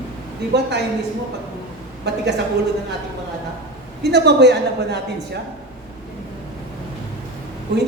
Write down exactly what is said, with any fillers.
Di ba tayo mismo, pag matigas sa ulo ng ating mga anak, pinababayaan na ba natin siya?